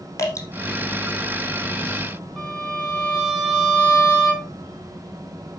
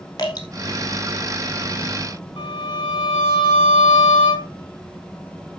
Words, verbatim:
(no speech)